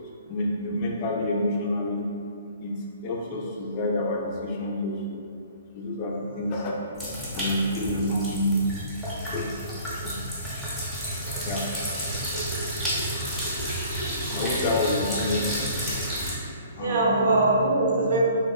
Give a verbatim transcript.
med- mentally, emotionally. It helps us to guide our decisions also. So those are the things I feel about yeah. I hope that was um Yeah, uh, that was a very